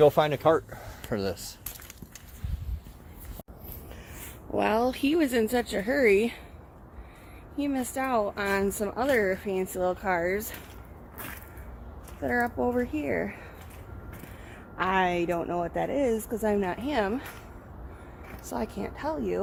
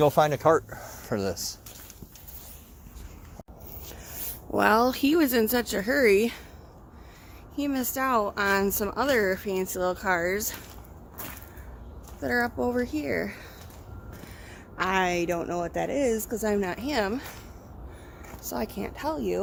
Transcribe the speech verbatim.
Go find a cart for this. Well, he was in such a hurry, he missed out on some other fancy little cars that are up over here. I don't know what that is because I'm not him, so I can't tell you.